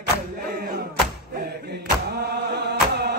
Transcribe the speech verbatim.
(no speech)